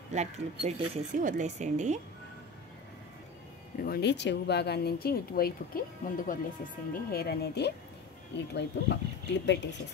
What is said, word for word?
ఇలా క్లిప్ పెట్టేసేసి వదిలేసేయండి. ఇదిగోండి చెవు భాగాన్ని నుంచి ఇటువైపుకి ముందుకు వదిలేసేసేయండి. హెయిర్ అనేది ఇటువైపు క్లిప్ పెట్టేసేసి